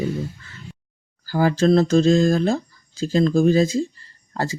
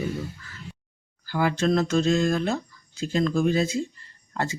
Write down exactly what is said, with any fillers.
খাওয়ার জন্য তৈরি হয়ে গেল চিকেন কবিরাজি। আজকে